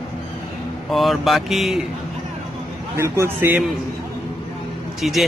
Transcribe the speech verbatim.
और बाकी बिल्कुल सेम चीजें